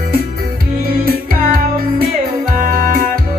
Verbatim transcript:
Fica ao seu lado.